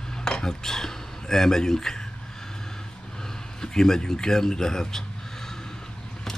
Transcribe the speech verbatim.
hát elmegyünk, kimegyünk enni, de hát